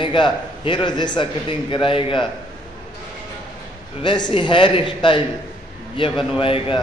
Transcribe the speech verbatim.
Hero जैसा cutting कराएगा, वैसी हेयर स्टाइल ये बनवाएगा।